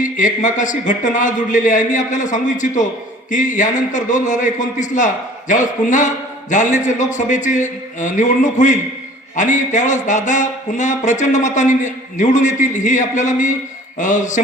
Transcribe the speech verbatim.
एकमेकाशी घट्ट नाळ जुडलेली आहे. मी आपल्याला सांगू इच्छितो की यानंतर दोन हजार एकोणतीस ला ज्यावेळेस पुन्हा जालन्याचे लोकसभेची निवडणूक होईल आणि त्यावेळेस दादा पुन्हा प्रचंड मताने निवडून येतील ही आपल्याला मी